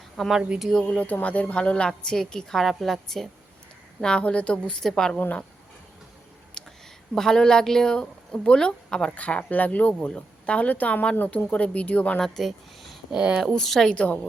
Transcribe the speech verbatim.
আমার ভিডিওগুলো তোমাদের ভালো লাগছে কি খারাপ লাগছে, না হলে তো বুঝতে পারবো না। ভালো লাগলেও বলো, আবার খারাপ লাগলেও বলো, তাহলে তো আমার নতুন করে ভিডিও বানাতে উৎসাহিত হব।